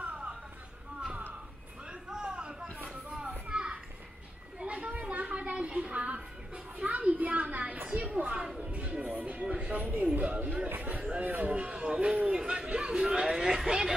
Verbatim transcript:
原来都是男孩在领糖，哪里这样的？欺负我！我这不是生病人吗？哎呦，疼！哎呀。